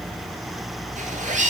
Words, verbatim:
(no speech)